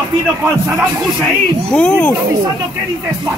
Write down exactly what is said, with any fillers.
Nacido con Saddam Hussein. Uh. Improvisando, ¿qué dices?